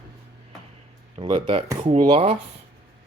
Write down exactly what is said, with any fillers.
And let that cool off.